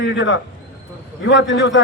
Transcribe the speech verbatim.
ಇವತ್ತಿನ ದಿವಸ